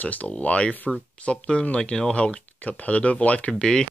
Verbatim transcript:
test of life or something, like, you know, how competitive life can be.